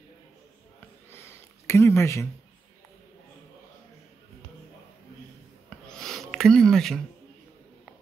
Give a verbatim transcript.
Can you imagine? Can you imagine?